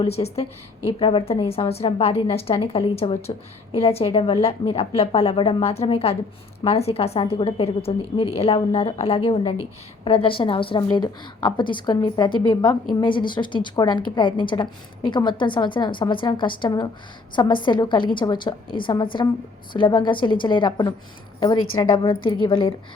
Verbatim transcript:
చేస్తే ఈ ప్రవర్తన ఈ సంవత్సరం భారీ నష్టాన్ని కలిగించవచ్చు. ఇలా చేయడం వల్ల మీరు అప్పుల పాలవ్వడం మాత్రమే కాదు, మానసిక అశాంతి కూడా పెరుగుతుంది. మీరు ఎలా ఉన్నారో అలాగే ఉండండి. ప్రదర్శన అవసరం లేదు. అప్పు తీసుకొని మీ ప్రతిబింబం ఇమేజ్ని సృష్టించుకోవడానికి ప్రయత్నించడం మీకు మొత్తం సంవత్సరం సంవత్సరం కష్టము సమస్యలు కలిగించవచ్చు. ఈ సంవత్సరం సులభంగా చెల్లించలేరు. అప్పును ఎవరు ఇచ్చిన డబ్బును తిరిగి ఇవ్వలేరు.